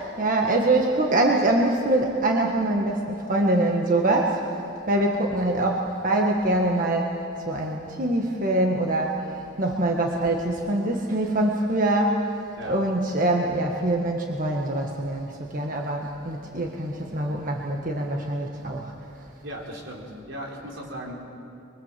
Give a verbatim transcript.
Ja, also ich gucke eigentlich am liebsten mit einer von meinen besten Freundinnen sowas, weil wir gucken halt auch beide gerne mal so einen Teenie-Film oder nochmal was Altes von Disney von früher. Ja. Und ähm, ja, viele Menschen wollen sowas dann ja nicht so gerne, aber mit ihr kann ich das mal gut machen, mit dir dann wahrscheinlich auch. Ja, das stimmt. Ja, ich muss auch sagen,